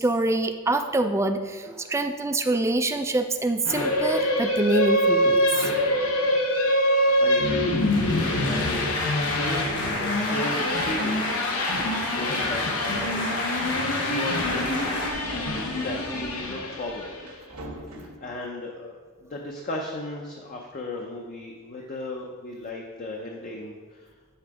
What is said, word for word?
story afterward strengthens relationships in simple but meaningful ways. that we look forward to. And uh, the discussions after a movie, whether we like the ending